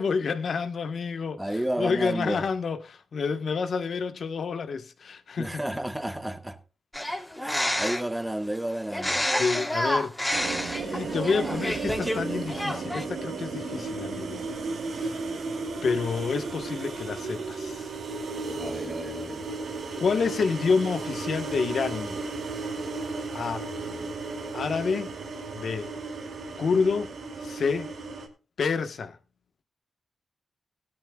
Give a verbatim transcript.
Voy ganando, amigo. Ahí va Voy ganando. ganando. Me, me vas a deber ocho dólares. Ahí va ganando, ahí va ganando. A ver, te voy a poner que esta está bien difícil. Esta creo que es difícil, amigo. Pero es posible que la sepas. ¿Cuál es el idioma oficial de Irán? A. Árabe. B. Kurdo. C. Persa.